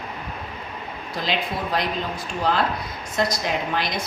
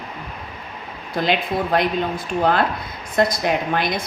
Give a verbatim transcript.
So let four y belongs to R such that minus